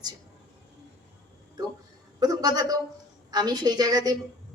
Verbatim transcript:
তো প্রথম কথা তো আমি সেই জায়গাতে